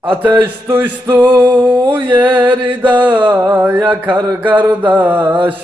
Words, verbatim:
Ateş düştü yeri de yakar kardeş.